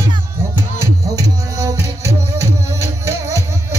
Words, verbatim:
(no speech)